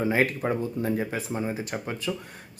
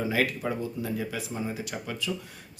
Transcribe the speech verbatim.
నైట్కి పడబోతుందని చెప్పేసి మనం అయితే చెప్పొచ్చు.